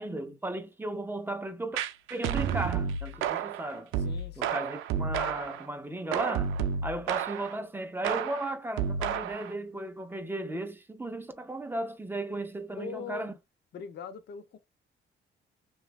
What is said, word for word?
Eu falei que eu vou voltar pra ele, porque eu peguei um green card, não sei se você sabe. Sim, sim. Eu casei com uma, com uma gringa lá, aí eu posso ir voltar sempre. Aí eu vou lá, cara, trocar uma ideia dele qualquer dia desses. Inclusive, você tá convidado, se quiser ir conhecer também, oh, que é um cara... Obrigado pelo